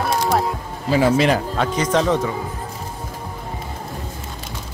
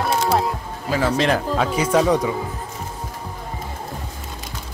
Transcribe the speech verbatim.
Bueno, mira, aquí está el otro.